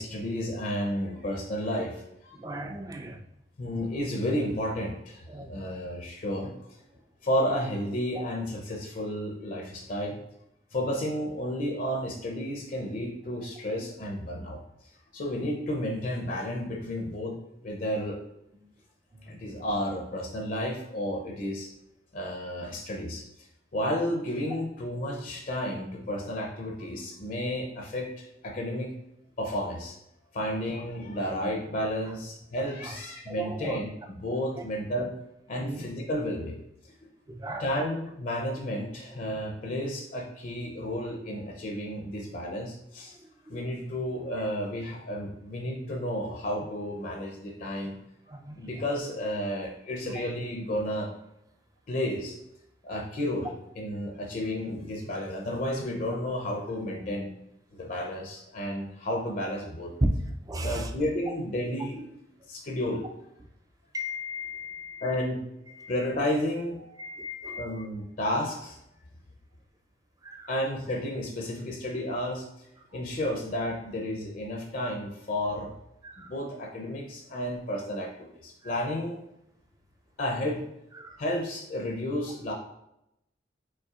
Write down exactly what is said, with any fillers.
Studies and personal life mm, is very important. Uh, sure. For a healthy and successful lifestyle, focusing only on studies can lead to stress and burnout. So we need to maintain balance between both, whether it is our personal life or it is uh, studies. While giving too much time to personal activities may affect academic performance, finding the right balance helps maintain both mental and physical well-being. Time management uh, plays a key role in achieving this balance. We need to uh, we um, we need to know how to manage the time because uh, it's really gonna plays a key role in achieving this balance. Otherwise, we don't know how to maintain the balance and how to balance both. Uh, creating daily schedule and prioritizing um, tasks and setting specific study hours ensures that there is enough time for both academics and personal activities. Planning ahead helps reduce